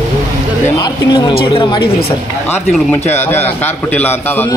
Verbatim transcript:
ಆರು ತಿಂಗಳು ಮುಂಚೆ ಈ ಥರ ಮಾಡಿದ್ರು ಸರ್. ಆರು ತಿಂಗಳಿಗೆ ಮುಂಚೆ ಅದೇ ಕಾರ್ ಕೊಟ್ಟಿಲ್ಲ ಅಂತ